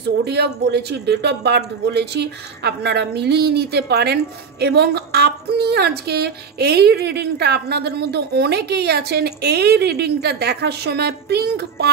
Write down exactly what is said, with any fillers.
Zodiac বলেছি, date of birth বলেছি, আপনারা মিলিয়ে নিতে পারেন। এবং আপনি আজকে এই রিডিংটা, আপনাদের মধ্যে অনেকেই আছেন এই রিডিংটা দেখার সময় পিঙ্ক